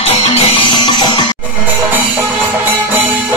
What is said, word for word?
(no speech)